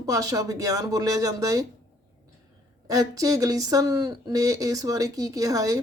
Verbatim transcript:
ਭਾਸ਼ਾ ਵਿਗਿਆਨ ਬੋਲਿਆ ਜਾਂਦਾ ਹੈ। ਐਚ ਏ ਗਲੀਸਨ ਨੇ ਇਸ ਬਾਰੇ ਕੀ ਕਿਹਾ ਹੈ?